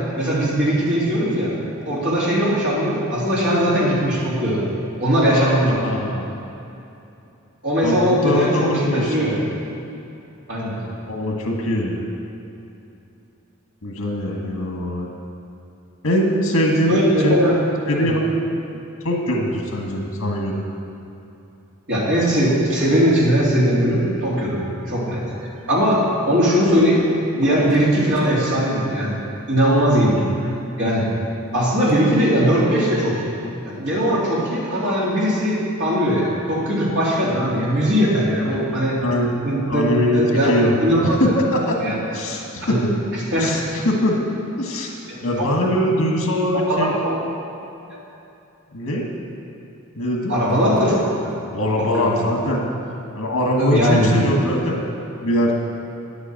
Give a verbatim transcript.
Mesela biz bir ikide izliyoruz ya. Ortada şey yok, Şahan yok. Aslında Şahan zaten gitmiş noktada. Onlar yaşanmış sonra. O mesela o noktada çok ciddileşiyor. Aynen. Ama çok iyi. Güzel yani. İnanılmaz. En sevdiğin şeyler benim Tokyo mudur sence sana göre? Ya en sevdiğim, sevenin içinde en sevdiğim ürün Tokyo'dur. Çok net. Ama onu şunu söyleyeyim. Diğer bir iki falan efsanedir yani. İnanılmaz iyi. Yani aslında bir iki de ya dört beş de çok iyi. Yani genel olarak çok iyi ama yani birisi anlıyor ya. Tokyo'dur başka da abi. Yani müziği yeter yani. O hani yani inanılmaz yani. Ya bana böyle duygusal olarak şey... Ne? Ne dedin? Arabalar da çok. Arabalar zaten. Yani arabaları yani, çok seviyorum zaten. Bir yer